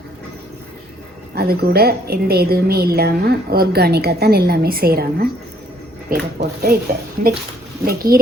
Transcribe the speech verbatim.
அது கூட எந்த எதுவுமே இல்லாமல் ஆர்கானிக்காக தான் எல்லாமே செய்கிறாங்க. இதை போட்டு இப்போ இந்த இந்த கீரை